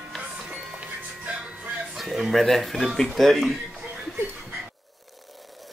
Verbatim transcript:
Getting ready for the big day.